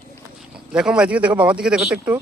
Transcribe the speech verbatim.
দেখো মাই দিকে দেখো, বাবার দিকে দেখো তো একটু।